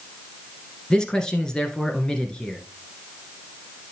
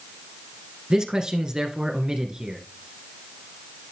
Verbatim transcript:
This question is therefore omitted here.